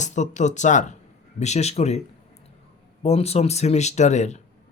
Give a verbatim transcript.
সমাজতত্ত্ব চার বিশেষ করে পঞ্চম সেমিস্টারের